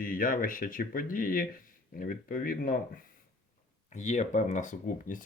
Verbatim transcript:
явища чи події, відповідно, є певна сукупність